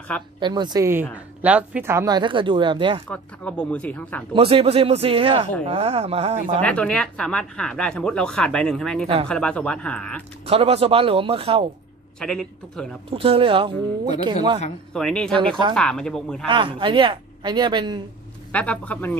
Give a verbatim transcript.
ครับเป็นหมื่นสี่แล้วพี่ถามหน่อยถ้าเกิดอยู่แบบเนี้ยก็ก็บวกหมื่นสี่ทั้งสามตัวหมื่นสี่หมื่นสี่หมื่นสี่เนี่ยโอ้โหมามาและตัวเนี้ยสามารถหาได้สมมติเราขาดใบหนึ่งใช่ไหมนี่ทำคาราบาโซบัสหาคาราบาโซบัสหรือว่าเมื่อเข้าใช้ได้ทุกเทิร์นครับทุกเทิร์นเลยเหรอโอ้โหเก่งว่ะส่วนนี้ถ้ามีครบสามมันจะบวกหมื่นห้าอันเนี้ยอันเนี้ยเป็นแป๊บๆครับมัน